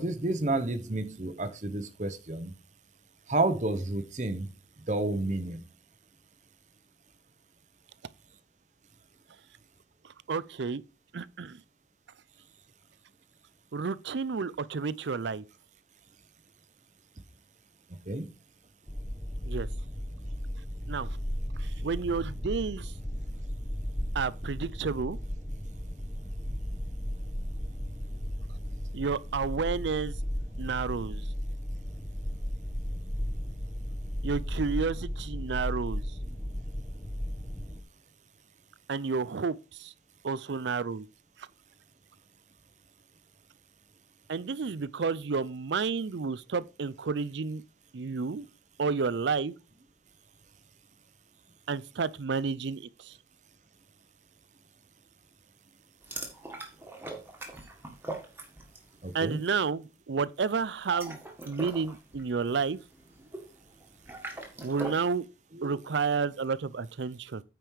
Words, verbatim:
This this now leads me to ask you this question: how does routine dull meaning? Okay, routine will automate your life. Okay. Yes. Now, when your days are predictable, your awareness narrows, your curiosity narrows, and your hopes also narrows. And this is because your mind will stop encouraging you or your life and start managing it. Okay. And now, whatever have meaning in your life will now requires a lot of attention.